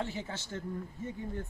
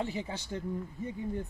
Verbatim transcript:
Herrliche Gaststätten, hier gehen wir jetzt